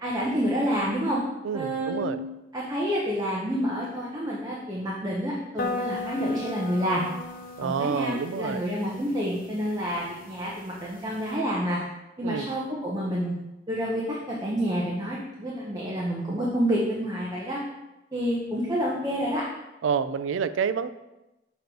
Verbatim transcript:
Ai rảnh thì người đó làm, đúng hông? Ừm, Ơ, đúng rồi. ai thấy á thì làm, nhưng mà ở câu nói mình á thì mặc định á, thường á là phái nữ sẽ là người làm, còn phái Ờ, nam đúng sẽ là rồi. người ra ngoài kiếm tiền, cho nên là nhà thì mặc định con gái làm mà. Nhưng mà Ừm. sau cái vụ mà mình đưa ra quy tắc cho cả nhà, rồi nói với ba mẹ là mình cũng có công việc bên ngoài vậy đó, thì cũng khá là ô kê rồi đó. Ờ, mình nghĩ là cái vấn